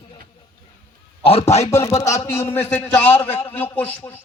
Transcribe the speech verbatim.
और बाइबल बताती उनमें से चार व्यक्तियों को